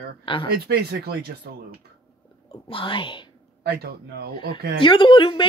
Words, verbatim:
Uh-huh. It's basically just a loop. Why? I don't know, okay? You're the one who made